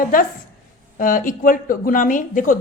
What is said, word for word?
दस इक्वल गुना में देखो